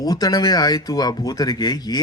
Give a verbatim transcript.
ಭೂತಣವೇ ಆಯಿತು ಆ ಭೂತರಿಗೆ.